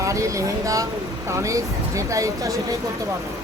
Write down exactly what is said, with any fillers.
আর এই লেহেঙ্গা কামিজ যেটা ইচ্ছা সেটাই করতে পারবো।